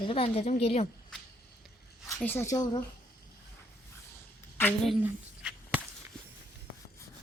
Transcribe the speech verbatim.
dedi. Ben dedim geliyorum. Neyse açalım bro. Öldürelim ben.